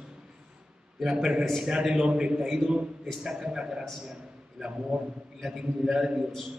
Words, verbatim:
de la perversidad del hombre caído, destacan la gracia, el amor y la dignidad de Dios.